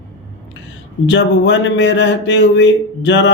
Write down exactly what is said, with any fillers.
जब वन में रहते हुए जरा